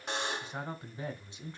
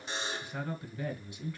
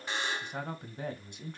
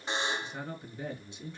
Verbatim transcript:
The sound of the bed was interesting.